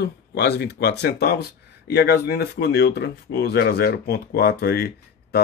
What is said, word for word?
quase vinte e quatro centavos, e a gasolina ficou neutra, ficou zero a zero ponto quatro aí.